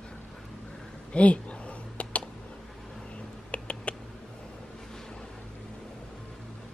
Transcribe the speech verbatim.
Hey.